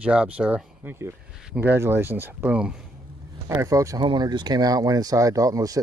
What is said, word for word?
Good job, sir. Thank you. Congratulations. Boom. All right, folks, a homeowner just came out, went inside. Dalton was sitting